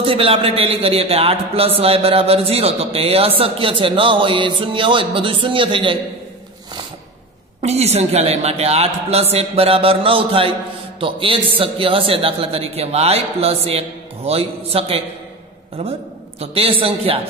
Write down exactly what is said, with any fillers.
થી પહેલા આપણે ટેલી કરીએ કે આઠ પ્લસ વાય બરાબર ઝીરો, તો કે એ અશક્ય છે, ન હોય એ શૂન્ય હોય બધું શૂન્ય થઈ જાય. બીજી સંખ્યા લઈ માટે આઠ પ્લસ એક બરાબર નવ થાય, તો એ જ શક્ય હશે. દાખલા તરીકે વાય પ્લસ એક હોઈ શકે, બરાબર. તો તે સંખ્યા